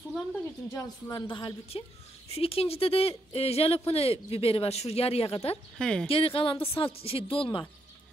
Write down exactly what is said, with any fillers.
Sularını da verdim, can sularını da halbuki. Şu ikincide de e, jalapeno biberi var şu yarıya kadar. He. Geri kalan da salt şey dolma.